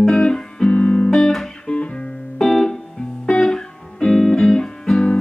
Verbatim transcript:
(no speech)